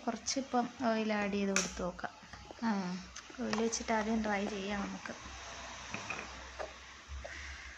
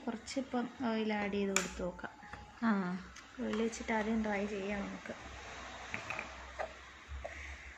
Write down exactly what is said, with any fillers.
കുറച്ചിപ്പം oil add ചെയ്ത് കൊടുത്ത് നോക്കാം. ആ ഓയിൽ വെച്ചിട്ട് ആദ്യം ട്രൈ ചെയ്യാം നമുക്ക്.